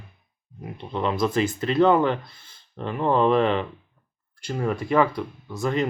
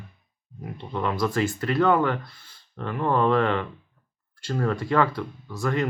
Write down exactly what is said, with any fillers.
тобто там за це і стріляли, ну, але вчинили такі акти, загинули.